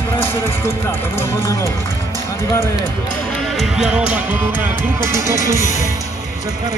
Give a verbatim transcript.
Per essere scontato, no? Vogliono arrivare in via Roma con un gruppo piuttosto unito, cercare